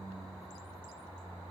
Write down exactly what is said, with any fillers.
(no speech)